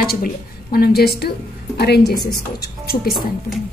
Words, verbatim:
Matchable మనం just arrange చేసేసుకోవచ్చు. చూపిస్తాను ఇప్పుడు.